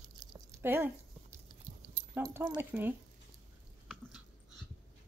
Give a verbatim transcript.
Bailey, don't, don't lick me.